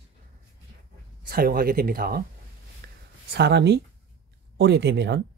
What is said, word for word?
사용하게 됩니다. 사람이 오래되면